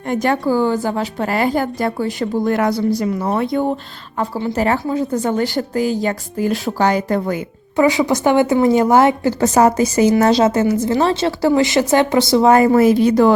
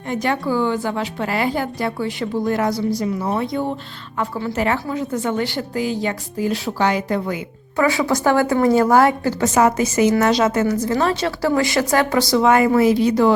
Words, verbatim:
Дякую за ваш перегляд, дякую, що були разом зі мною, а в коментарях можете залишити, як стиль шукаєте ви. Прошу поставити мені лайк, підписатися і нажати на дзвіночок, тому що це просуває моє відео